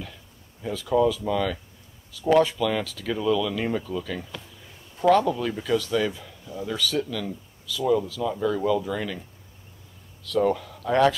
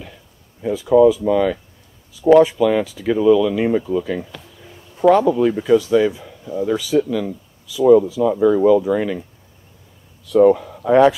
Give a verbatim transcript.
has caused my squash plants to get a little anemic looking, probably because they've uh, they're sitting in soil that's not very well draining. So I actually